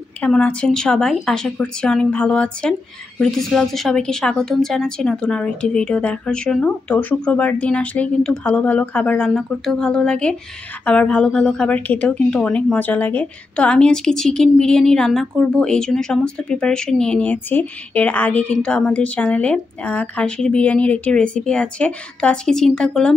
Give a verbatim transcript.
কেমন আছেন সবাই? আশা করছি অনেক ভালো আছেন। ঋতুস ব্লগসে সবাইকে স্বাগতম জানাচ্ছি নতুন আরও একটি ভিডিও দেখার জন্য। তো শুক্রবার দিন আসলেই কিন্তু ভালো ভালো খাবার রান্না করতেও ভালো লাগে, আবার ভালো ভালো খাবার খেতেও কিন্তু অনেক মজা লাগে। তো আমি আজকে চিকেন বিরিয়ানি রান্না করব, এই জন্য সমস্ত প্রিপারেশন নিয়ে নিয়েছি। এর আগে কিন্তু আমাদের চ্যানেলে খাসির বিরিয়ানির একটি রেসিপি আছে, তো আজকে চিন্তা করলাম